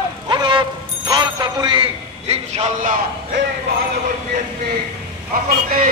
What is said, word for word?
কোন ঘর চাতুরি ইনশাআল্লাহ এই মহানগর বিএনপি সকলকে